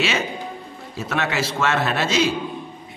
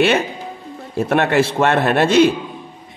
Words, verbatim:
ये इतना का स्क्वायर है ना जी।